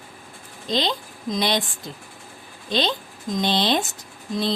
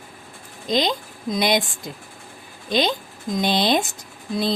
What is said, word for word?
A nest. A nest